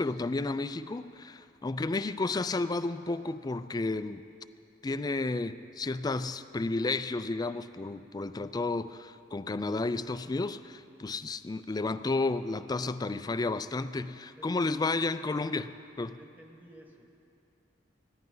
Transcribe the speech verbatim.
pero también a México, aunque México se ha salvado un poco porque tiene ciertos privilegios, digamos, por, por el tratado con Canadá y Estados Unidos, pues levantó la tasa tarifaria bastante. ¿Cómo les va allá en Colombia?